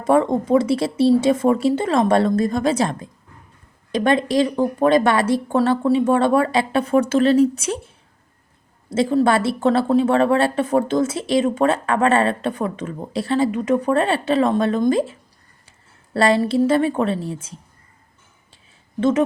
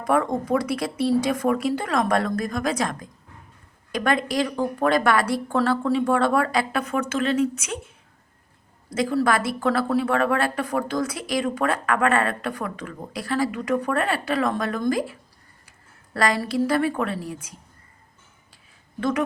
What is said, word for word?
তারপর উপর দিকে তিনটে ফোর কিন্তু লম্বালম্বিভাবে যাবে। এবার এর উপরে বাদিক কোনাকুনি বরাবর একটা ফোর তুলে নিচ্ছি। দেখুন বাদিক কোনাকুনি বরাবর একটা ফোর তুলছি, এর উপরে আবার আর একটা ফোর তুলব। এখানে দুটো ফোরের একটা লম্বালম্বি লাইন কিন্তু আমি করে নিয়েছি। দুটো